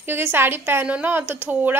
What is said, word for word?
क्योंकि साड़ी पहनो ना तो थोड़ा